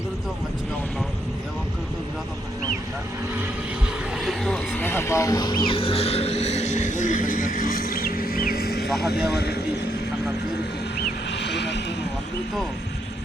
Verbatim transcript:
అందరితో మంచిగా ఉన్నాం, ఏ ఒక్కరితో విరోధం పెట్టుకోకుండా అందరితో స్నేహభావం పేరు కలిగినట్టు సహదేవరెడ్డి అన్న పేరుకు కలిగినట్టు అందరితో